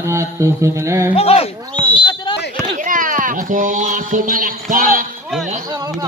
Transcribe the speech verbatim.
Satu Sumelek. Masuk Sumelek.